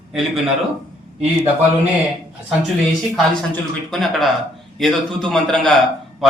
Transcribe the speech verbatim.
వెళ్ళిపోయినారు. ఈ డబ్బాలోనే సంచులు వేసి ఖాళీ సంచులు పెట్టుకొని అక్కడ ఏదో తూతు మంత్రంగా